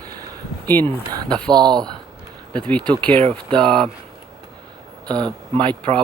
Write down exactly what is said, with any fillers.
in the fall that we took care of the uh, mite problem.